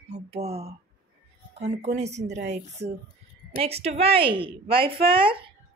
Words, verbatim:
అబ్బా కనుక్కొనేసిందిరా eggs. Next why why for